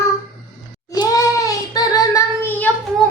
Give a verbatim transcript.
Yay! Tara na, Mia po!